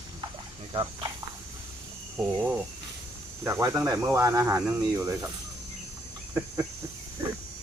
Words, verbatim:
นี่ครับโหดักไว้ตั้งแต่เมื่อวานอาหารยังมีอยู่เลยครับ